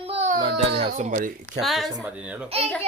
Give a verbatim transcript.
Mom, Daddy have somebody capture somebody in here. Look.